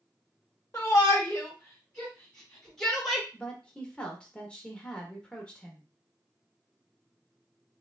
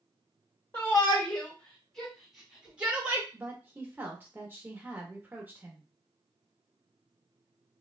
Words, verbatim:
Who are you? Get, get away! But he felt that she had reproached him.